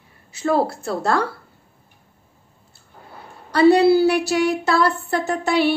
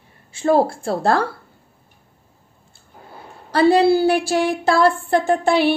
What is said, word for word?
श्लोक चौदा. अनन्य चेता सततै